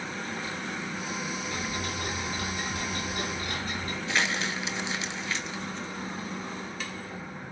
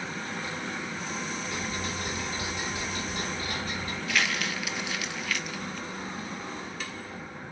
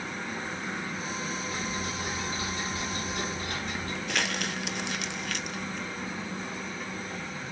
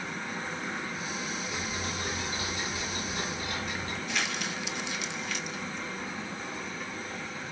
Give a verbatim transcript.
(no speech)